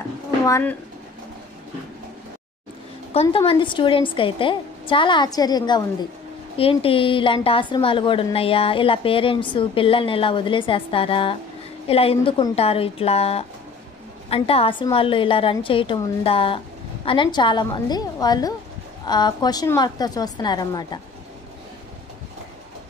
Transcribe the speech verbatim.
One కొంతమంది స్టూడెంట్స్కి అయితే చాలా ఆశ్చర్యంగా ఉంది, ఏంటి ఇలాంటి ఆశ్రమాలు కూడా ఉన్నాయా, ఇలా పేరెంట్స్ పిల్లల్ని ఎలా వదిలేసేస్తారా, ఇలా ఎందుకుంటారు ఇట్లా అంటే ఆశ్రమాల్లో ఇలా రన్ చేయటం ఉందా అని చాలామంది వాళ్ళు క్వశ్చన్ మార్క్తో చూస్తున్నారన్నమాట.